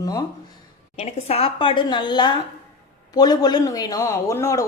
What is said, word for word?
எனக்கு சாப்பாடு நல்லா பொழு பொழுன்னு வேணும், ஒன்னோட